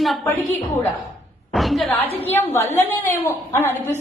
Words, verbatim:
ఉన్నప్పటికీ కూడా ఇంకా రాజకీయం వల్లనేనేమో అని అనిపిస్తుంది.